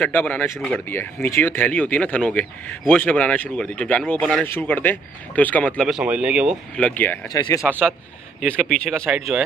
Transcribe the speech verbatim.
चड्डा बनाना शुरू कर दिया है। नीचे जो थैली होती है ना थनों के, वो इसने बनाना शुरू कर दी। जब जानवर वो बनाना शुरू कर दे तो इसका मतलब है समझ लें कि वो लग गया है। अच्छा, इसके साथ साथ ये इसका पीछे का साइड जो है